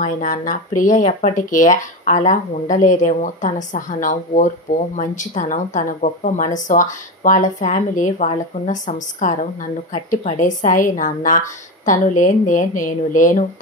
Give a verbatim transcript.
మా నాన్న ప్రియ ఎప్పటికీ అలా ఉండలేదేమో. తన సహనం, ఓర్పు, మంచితనం, తన గొప్ప మనసు, వాళ్ళ ఫ్యామిలీ, వాళ్ళకున్న సంస్కారం నన్ను కట్టి పడేశాయి నాన్న. తను లేనిదే నేను లేను.